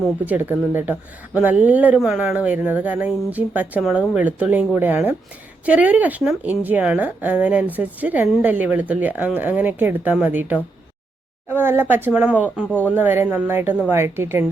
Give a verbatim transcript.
മൂപ്പിച്ചെടുക്കുന്നുണ്ട് കേട്ടോ. അപ്പോൾ നല്ലൊരു മണമാണ് വരുന്നത്, കാരണം ഇഞ്ചിയും പച്ചമുളകും വെളുത്തുള്ളിയും കൂടെയാണ്. ചെറിയൊരു കഷ്ണം ഇഞ്ചിയാണ്, അതിനനുസരിച്ച് രണ്ടല്ലി വെളുത്തുള്ളി അങ്ങനെയൊക്കെ എടുത്താൽ മതി കേട്ടോ. അപ്പോൾ നല്ല പച്ചമണം പോകുന്ന വരെ നന്നായിട്ടൊന്ന് വഴറ്റിയിട്ടുണ്ട്.